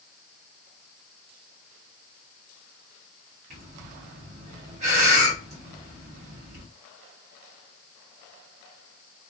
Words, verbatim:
(no speech)